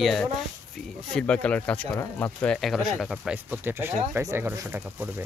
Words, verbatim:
Silver colour কাজ করা, মাত্র এগারোশো টাকার প্রাইস। প্রত্যেকটা শাড়ির প্রাইস এগারোশো টাকা পড়বে।